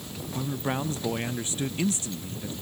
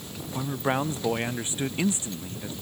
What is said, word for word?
Farmer Brown's boy understood instantly that